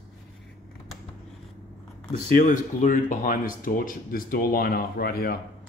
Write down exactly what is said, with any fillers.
The seal is glued behind this door, this door liner right here.